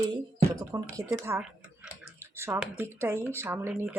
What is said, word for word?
ততক্ষণ খেতে থাক, সব দিকটাই সামলে নিতে